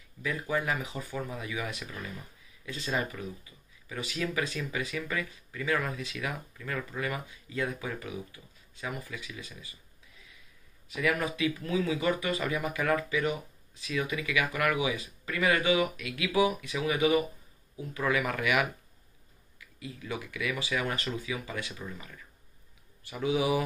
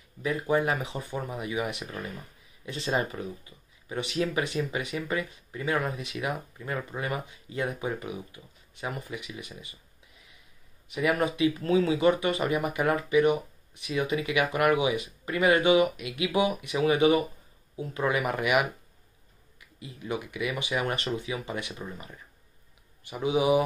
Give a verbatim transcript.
ver cuál es la mejor forma de ayudar a ese problema. Ese será el producto. Pero siempre, siempre, siempre, primero la necesidad, primero el problema y ya después el producto. Seamos flexibles en eso. Serían unos tips muy muy cortos, habría más que hablar, pero si os tenéis que quedar con algo es, primero de todo, equipo, y segundo de todo, un problema real y lo que creemos sea una solución para ese problema real. Un saludo.